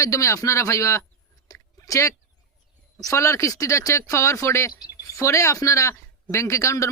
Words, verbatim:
মাধ্যমে আপনারা পাইবা চেক ফলার কিস্তিটা চেক পাওয়ার পরে পরে আপনারা ব্যাংক অ্যাকাউন্টের